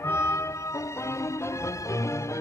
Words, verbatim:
(no speech)